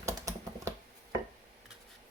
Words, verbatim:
(no speech)